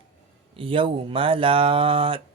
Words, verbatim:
Yau ma la